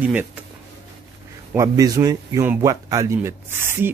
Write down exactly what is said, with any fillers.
allumettes. On a besoin d'une boîte allumettes. Si